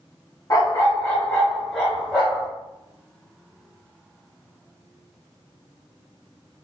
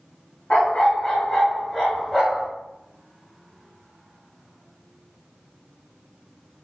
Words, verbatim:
(no speech)